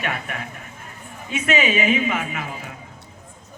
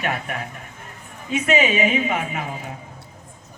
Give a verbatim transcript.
चाहता है, इसे यही मारना होगा।